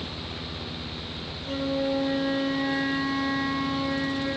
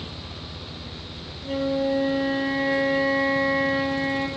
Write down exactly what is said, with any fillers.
(no speech)